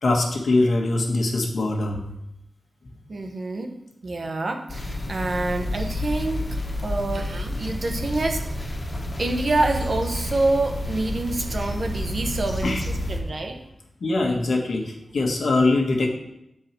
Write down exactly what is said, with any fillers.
drastically reduce disease burden. Mm-hmm. Yeah, and I think uh, you, the thing is, India is also needing stronger disease surveillance system, right? Yeah, exactly. Yes, early detect